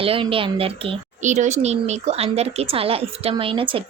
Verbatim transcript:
Hello అండి అందరికీ. ఈరోజు నేను మీకు అందరికీ చాలా ఇష్టమైన చట్